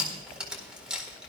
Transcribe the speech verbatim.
(no speech)